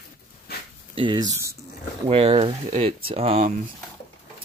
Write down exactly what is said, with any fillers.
is where it um,